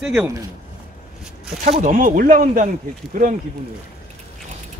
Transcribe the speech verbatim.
세게 오면 타고 넘어 올라온다는 게, 그런 기분이에요.